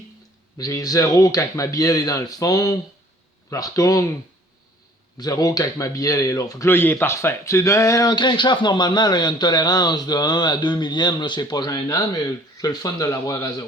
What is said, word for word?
j'ai zéro quand ma bielle est dans le fond, je retourne, zéro quand ma bielle est là. Fait que là, il est parfait. C'est un crankshaft, normalement, là, il y a une tolérance de un à deux millièmes, là, c'est pas gênant, mais c'est le fun de l'avoir à zéro.